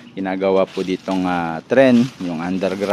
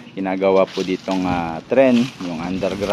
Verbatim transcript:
ginagawa po ditong uh, tren, yung underground